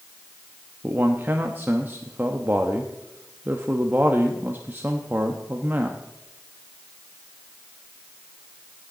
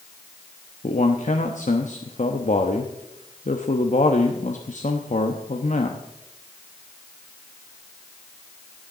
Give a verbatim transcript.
But one cannot sense without a body, therefore the body must be some part of man.